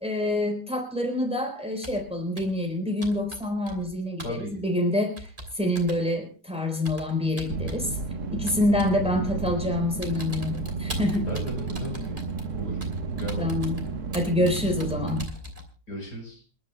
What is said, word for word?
e, tatlarını da e, şey yapalım, deneyelim. Bir gün doksanlar müziğine gideriz. Tabii. Bir gün de senin böyle tarzın olan bir yere gideriz. İkisinden de ben tat alacağımıza inanıyorum. Tamam. Hadi görüşürüz o zaman. Görüşürüz.